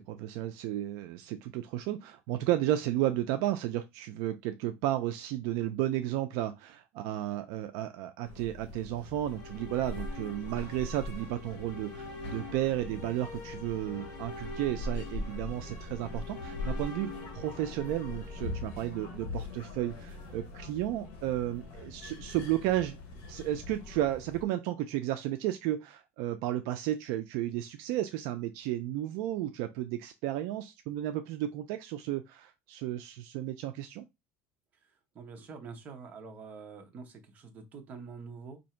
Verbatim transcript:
Professionnel, c'est c'est tout autre chose. Bon, en tout cas, déjà, c'est louable de ta part, c'est-à-dire que tu veux quelque part aussi donner le bon exemple à à, heu, à à à tes à tes enfants, donc tu dis voilà, donc heu, malgré ça, tu oublies pas ton rôle de de père et des valeurs que tu veux inculquer et ça, évidemment, c'est très important. D'un point de vue professionnel, donc tu tu m'as parlé de de portefeuille, heu, client, hem, ce ce blocage, c'est est-ce que tu as ça fait combien de temps que tu exerces ce métier? Est-ce que Heu, par le passé, tu as eu tu as eu des succès? Est-ce que c'est un métier nouveau ou tu as peu d'expérience? Tu peux me donner un peu plus de contexte sur ce ce ce ce métier en question? Non, bien sûr, bien sûr, hein. Alors, heu, non, c'est quelque chose de totalement nouveau.